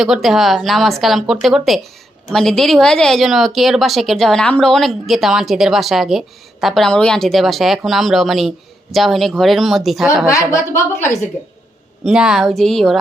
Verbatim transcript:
করতে হয় নামাজ কালাম করতে করতে মানে দেরি হয়ে যায়, এই জন্য কেউ বাসায় কেউ যাওয়া হয় না। আমরা অনেক গেতাম আন্টিদের বাসায় আগে, তারপরে আমার ওই আন্টিদের বাসায়, এখন আমরাও মানে যাওয়া হয়নি, ঘরের মধ্যেই থাকা হয়। না ওই যে ই ওরা